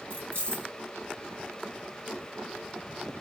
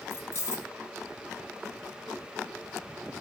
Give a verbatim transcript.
(no speech)